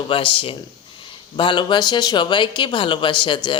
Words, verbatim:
ভালোবাসেন। ভালোবাসা সবাইকে ভালোবাসা যায়।